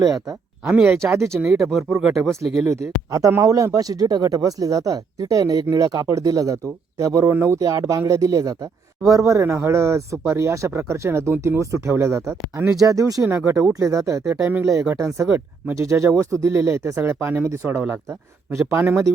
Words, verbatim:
आता आम्ही यायच्या आधीचे ना इथं भरपूर गट बसले गेले होते. आता माऊल्यांपाशी जिथं गट बसले जातात तिथं ना एक निळा कापड दिला जातो, त्याबरोबर नऊ ते आठ बांगड्या दिल्या जातात. बरोबर आहे ना हळद सुपारी अशा प्रकारचे ना दोन तीन वस्तू ठेवल्या जातात. आणि ज्या दिवशी ना गट उठले जातात त्या टायमिंगला हे घटांसगट म्हणजे ज्या ज्या वस्तू दिलेल्या आहेत त्या सगळ्या पाण्यामध्ये सोडावं लागतं. म्हणजे पाण्यामध्ये